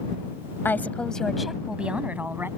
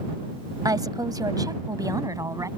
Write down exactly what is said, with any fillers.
I suppose your check will be honored all right.